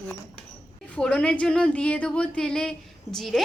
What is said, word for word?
ফোড়নের জন্য দিয়ে দেবো তেলে জিরে,